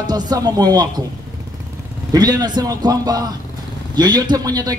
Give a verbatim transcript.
Tazama moyo wako. Biblia inasema kwamba yoyote mwenye